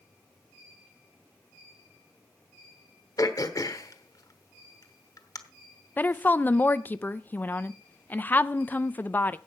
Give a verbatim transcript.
Better phone the morgue keeper, he went on, and have them come for the body.